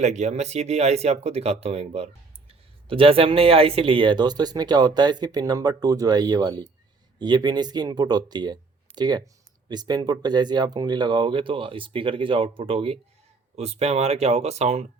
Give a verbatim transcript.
लग गया। मैं सीधी आईसी आपको दिखाता हूँ एक बार। तो जैसे हमने ये आईसी ली है दोस्तों, इसमें क्या होता है, इसकी पिन नंबर टू जो है ये वाली, ये पिन इसकी इनपुट होती है, ठीक है। इस पे इनपुट पे जैसे आप उंगली लगाओगे तो स्पीकर की जो आउटपुट होगी उस पर हमारा क्या होगा, साउंड